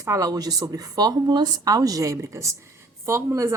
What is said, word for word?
Fala hoje sobre fórmulas algébricas. Fórmulas